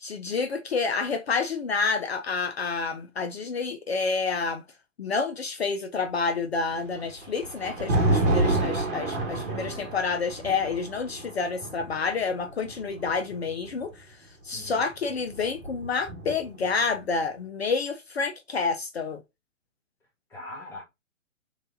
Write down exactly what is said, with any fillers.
Te digo que a repaginada a a a Disney, eh, não desfez o trabalho da da Netflix, né, que as os primeiros as as as primeiras temporadas é, eles não desfizeram esse trabalho, é uma continuidade mesmo, só que ele vem com uma pegada meio Frank Castle. Cara